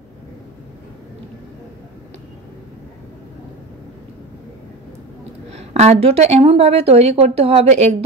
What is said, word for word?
আর ডোটা এমন ভাবে তৈরি করতে হবে একদম